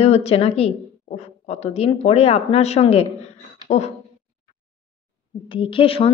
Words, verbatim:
হচ্ছে নাকি? ওহ, কতদিন পরে আপনার সঙ্গে। ওহ, দেখে